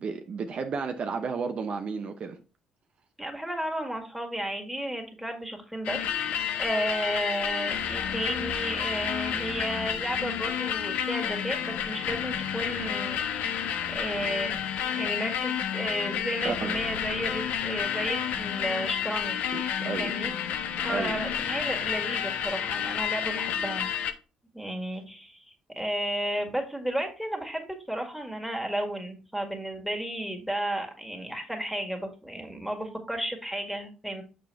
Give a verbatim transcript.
ب- بتحب يعني تلعبيها برضه مع مين وكده؟ يعني بحب العبها مع اصحابي عادي، هي بتتلعب بشخصين بس. آه ايه تاني؟ آه هي لعبة برضه فيها ذكاء، بس مش لازم تكون آه يعني مركز آه زي مية في فاهم. المية زي ال- زي الشطرنج. ايوه. فاهمني؟ ايوه. هو- بس هي لذيذة بصراحة، أنا لعبة بحبها يعني. آه، بس دلوقتي انا بحب بصراحة ان انا الون، فبالنسبة لي ده يعني احسن حاجة، بس يعني ما بفكرش في حاجة، فاهم؟